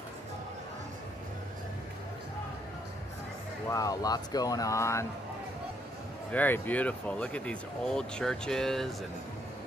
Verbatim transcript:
Wow, lots going on. Very beautiful. Look at these old churches and